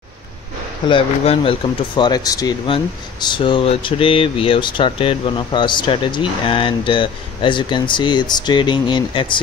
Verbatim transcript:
Hello everyone, welcome to Forex Trade One. So uh, today we have started one of our strategy, and uh, as you can see, it's trading in X